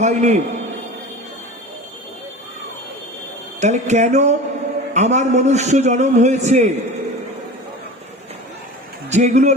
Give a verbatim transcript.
হয়নি। তাহলে কেন আমার মনুষ্য জন্ম হয়েছে যেগুলো